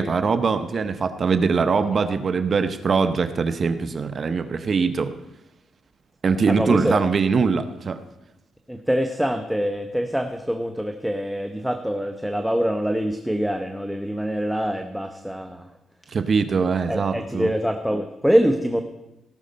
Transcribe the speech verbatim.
la roba non ti viene fatta vedere la roba, tipo The Blair Witch Project, ad esempio, se- era il mio preferito, e non ti- Ah no, tu in realtà non questo vedi nulla. Cioè, interessante, interessante questo punto perché di fatto cioè, la paura non la devi spiegare, no? Devi rimanere là e basta capito? Eh, e, e ti deve esatto. far paura. Qual è l'ultimo